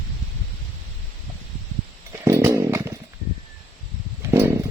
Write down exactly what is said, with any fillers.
(no speech)